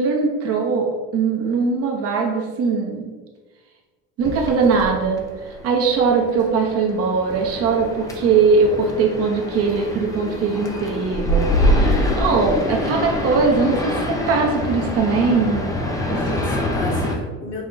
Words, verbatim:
Ele entrou num numa vibe, assim, não quer fazer nada. Aí chora porque o pai foi embora, chora porque eu cortei pão de queijo, aquele pão de queijo inteiro. Oh, é cada coisa, não sei se você passa por isso também. Nossa, passa. O meu